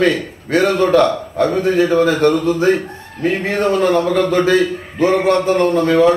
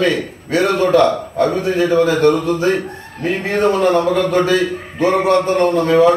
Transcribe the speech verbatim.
వేరే చోట అభివృద్ధి చేయడం అనేది జరుగుతుంది. మీ మీద ఉన్న నమ్మకంతో దూర ప్రాంతంలో ఉన్న మీ వాళ్ళు